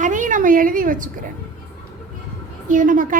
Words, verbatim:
அதையும் நம்ம எழுதி வச்சுக்கிறேன். இதை நம்ம